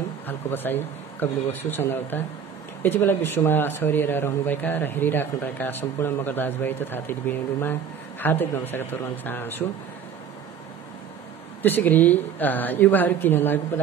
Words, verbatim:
हालको बसाई कविको सूचना एउटा यति बेला विश्वमा छरिएर रहनुभएका र हेरिराख्नुभएका सम्पूर्ण मगर दाजुभाइ तथा दिदीबहिनीहरूमा हार्दिक नमस्कार गर्न चाहन्छु। त्यसैगरी युवाहरू किन लागु